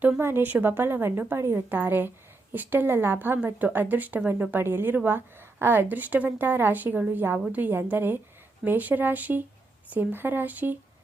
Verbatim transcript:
ತುಂಬಾ ಶುಭ ಫಲವನ್ನು ಪಡೆಯುತ್ತಾರೆ. ಇಷ್ಟೆಲ್ಲ ಲಾಭ ಮತ್ತು ಅದೃಷ್ಟವನ್ನು ಪಡೆಯಲಿರುವ ಆ ಅದೃಷ್ಟವಂತ ರಾಶಿಗಳು ಯಾವುದು ಎಂದರೆ ಮೇಷರಾಶಿ, ಸಿಂಹರಾಶಿ,